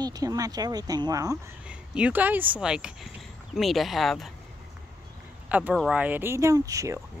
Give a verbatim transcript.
too much everything. Well, you guys like me to have a variety, don't you?